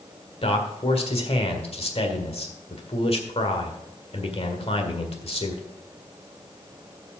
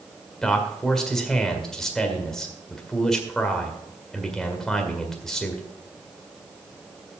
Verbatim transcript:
Doc forced his hand to steadiness with foolish pride and began climbing into the suit.